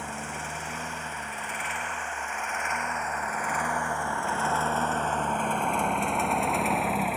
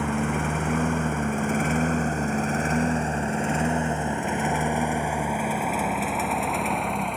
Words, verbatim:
(no speech)